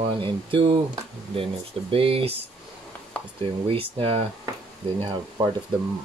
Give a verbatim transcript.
one and two. Then there's the base, there's the waist na. Then you have part of the